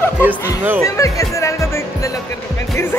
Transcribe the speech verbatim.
Y esto es nuevo. Siempre hay que hacer algo de, de lo que arrepentirse.